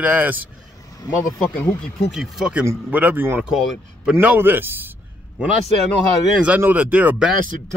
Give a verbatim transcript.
ass motherfucking hooky pooky fucking whatever you want to call it. But know this, when I say I know how it ends, I know that they're a bastard